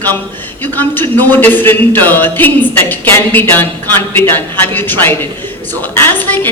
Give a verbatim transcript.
come, you come to know different uh, things that can be done, can't be done. Have you tried it? So as like